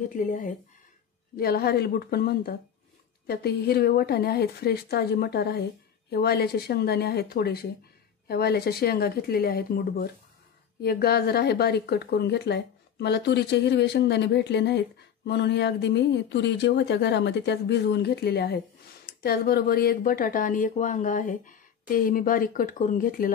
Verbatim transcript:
घेतलेले आहेत, याला हरेल बूट पण म्हणतात। त्यात हिरवे वाटाणे आहेत, फ्रेश ताजी मटार आहे, हे वाल्याचे शेंगदाणे आहेत थोडेसे, ह्या वाल्याच्या शेंगा घेतलेल्या आहेत मुठभर, एक गाजर आहे बारीक कट करून घेतलाय। मला तुरीचे हिरवे शेंगदाणे भेटले नाहीत म्हणून हे अगदी मी तुरी जे होत्या घरामध्ये त्याच भिजवून घेतलेल्या आहेत। त्याचबरोबर एक बटाटा आणि एक वांगा आहे, तेही मी बारीक कट करून घेतलेला